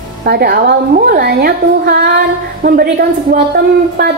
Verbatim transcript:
Pada awal mulanya Tuhan memberikan sebuah tempat